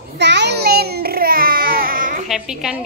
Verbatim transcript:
Silent Ra. Happy kan?